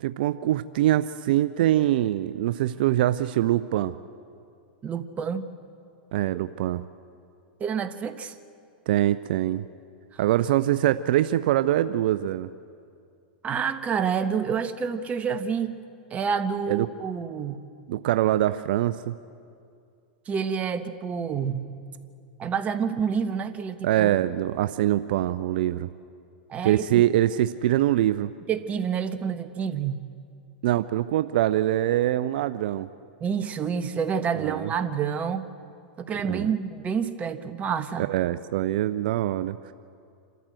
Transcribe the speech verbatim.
Tipo uma curtinha assim tem. Não sei se tu já assistiu Lupin. Lupin. É, Lupin. Tem na Netflix? Tem, tem. Agora só não sei se é três temporadas ou é duas, velho. Ah, cara, é do. Eu acho que o que eu já vi é a É do, do. do cara lá da França. Que ele é tipo. É baseado num, num livro, né? Que ele é tipo. É, do Arsène Lupin, o livro. Que É ele se, esse ele se inspira no livro. detetive, né? Ele é tipo um detetive. Não, pelo contrário, ele é um ladrão. Isso, isso, é verdade, ele é um ladrão. Só que ele é bem, bem esperto. Massa. É, isso aí é da hora.